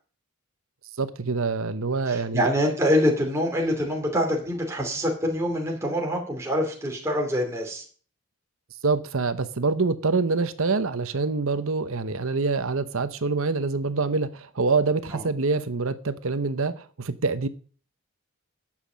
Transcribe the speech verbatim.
بالضبط كده، اللي هو يعني يعني أنت قِلّة النوم قِلّة النوم بتاعتك دي بتحسّسك تاني يوم إن أنت مُرهَق ومش عارف تشتغل زي الناس. بالضبط، فبس برضه مضطر إن أنا أشتغل علشان برضه يعني أنا ليّا عدد ساعات شغل معيّنة لازم برضه أعملها، هو آه ده آه. بيتحسب ليّا في المرتب كلام من ده وفي التقدير.